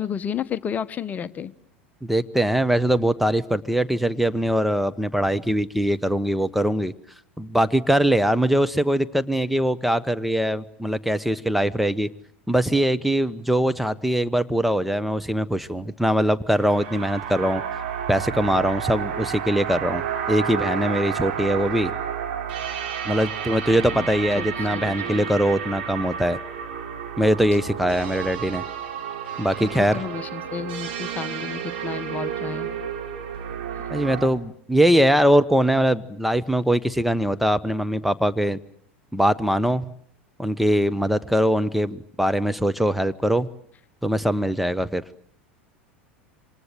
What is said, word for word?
घुस गई ना, फिर कोई ऑप्शन नहीं रहते। देखते हैं। वैसे तो बहुत तारीफ करती है टीचर की अपनी, और अपने पढ़ाई की भी, कि ये करूंगी वो करूंगी। बाकी कर ले यार, मुझे उससे कोई दिक्कत नहीं है कि वो क्या कर रही है, मतलब कैसी उसकी लाइफ रहेगी। बस ये है कि जो वो चाहती है एक बार पूरा हो जाए, मैं उसी में खुश हूँ। इतना मतलब कर रहा हूँ, इतनी मेहनत कर रहा हूँ, पैसे कमा रहा हूँ, सब उसी के लिए कर रहा हूँ। एक ही बहन है मेरी, छोटी है वो भी। मतलब तुम्हें तुझे तो पता ही है, जितना बहन के लिए करो उतना कम होता है। मुझे तो यही सिखाया है मेरे डैडी ने। बाकी मैं खैर, तो हमेशा से उनकी फैमिली में कितना इन्वॉल्व रहा है। भाई मैं तो यही है यार, और कौन है, मतलब लाइफ में कोई किसी का नहीं होता। अपने मम्मी पापा के बात मानो, उनकी मदद करो, उनके बारे में सोचो, हेल्प करो, तुम्हें सब मिल जाएगा फिर।